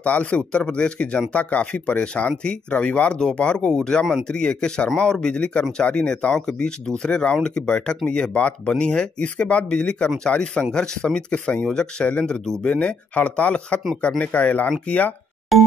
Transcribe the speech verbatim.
हड़ताल से उत्तर प्रदेश की जनता काफी परेशान थी। रविवार दोपहर को ऊर्जा मंत्री ए के शर्मा और बिजली कर्मचारी नेताओं के बीच दूसरे राउंड की बैठक में यह बात बनी है। इसके बाद बिजली कर्मचारी संघर्ष समिति के संयोजक शैलेंद्र दुबे ने हड़ताल खत्म करने का ऐलान किया।